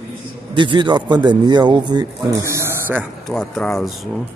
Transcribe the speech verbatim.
Devido à pandemia, houve um certo atraso